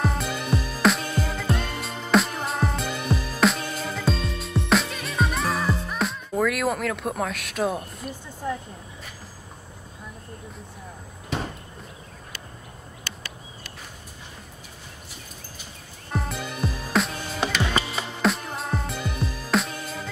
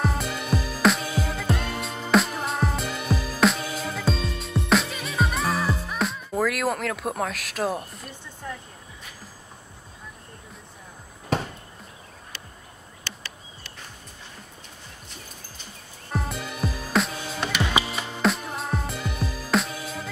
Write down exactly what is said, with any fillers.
Where do you want me to put my stuff? Just a second. I'm trying to figure this out.